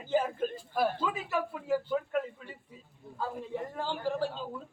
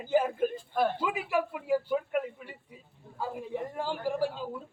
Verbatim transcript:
துதிக்கக்கூடிய சொற்களை பிடித்து அவங்க எல்லாம் பிரபஞ்ச